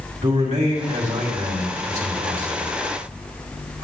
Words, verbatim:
Who remain as I am as an apostle.